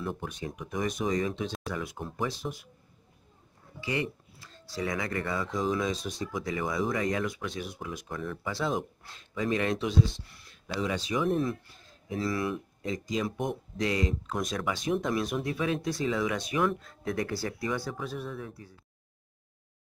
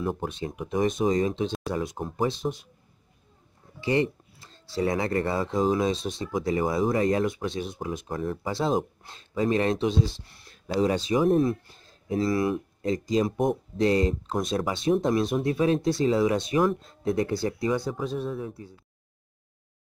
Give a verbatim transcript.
uno por ciento. Todo esto debido entonces a los compuestos que se le han agregado a cada uno de estos tipos de levadura y a los procesos por los cuales han pasado. Pueden mirar entonces la duración en, en el tiempo de conservación también son diferentes, y la duración desde que se activa este proceso es de veintiséis.